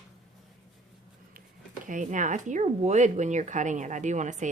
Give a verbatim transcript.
Okay, now if you're wood when you're cutting it, I do want to say